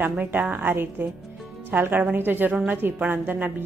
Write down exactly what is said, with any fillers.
ટામેટાં આ રીતે છાલ કાઢવાની તો જરૂર નથી, પણ અંદરના બી